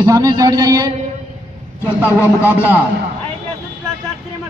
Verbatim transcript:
सामने से हट जाइए। चलता हुआ मुकाबला